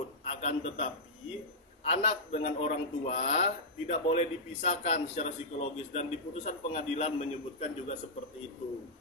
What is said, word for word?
Akan tetapi anak dengan orang tua tidak boleh dipisahkan secara psikologis dan di putusan pengadilan menyebutkan juga seperti itu.